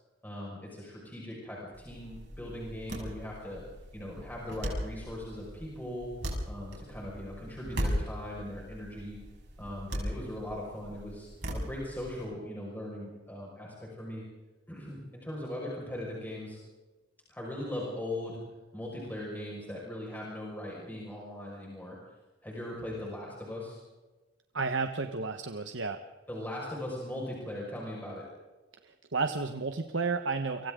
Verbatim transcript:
Um, it's a strategic type of team building game where you have to, you know, have the right resources of people um, to kind of, you know, contribute their time and their energy. Um, and it was a lot of fun. It was a great social, you know, learning uh, aspect for me. In terms of other competitive games, I really love old multiplayer games that really have no right being online anymore. Have you ever played The Last of Us? I have played The Last of Us, yeah. The Last of Us multiplayer, tell me about it. Last of Us multiplayer, I know